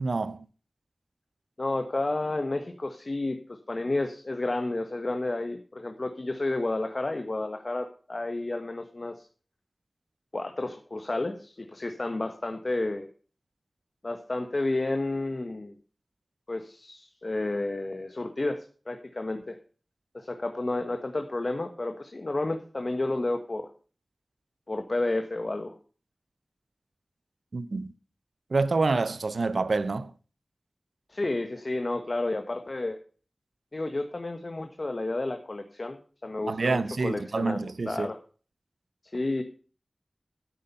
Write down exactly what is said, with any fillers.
No. No, acá en México sí, pues Panini es, es grande, o sea, es grande ahí. Por ejemplo, aquí yo soy de Guadalajara y Guadalajara hay al menos unas cuatro sucursales y pues sí están bastante, bastante bien, pues, eh, surtidas prácticamente. Entonces acá pues no hay, no hay tanto el problema, pero pues sí, normalmente también yo los leo por, por P D F o algo. Mm. Pero está buena la situación del papel, ¿no? Sí, sí, sí, no, claro, y aparte, digo, yo también soy mucho de la idea de la colección, o sea, me gusta También, mucho sí, totalmente, coleccionar, sí, sí. claro. Sí,